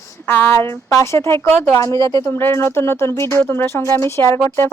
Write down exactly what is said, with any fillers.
আর পাশে থাকো তো আমি যাতে তোমরা নতুন নতুন ভিডিও তোমরা সঙ্গে আমি শেয়ার করতে